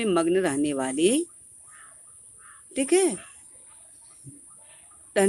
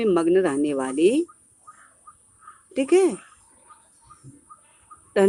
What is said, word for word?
मग्न रहने वाले, ठीक है,